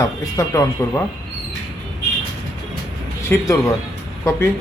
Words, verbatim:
স্টপটা on করবা, shift ধরবা, copy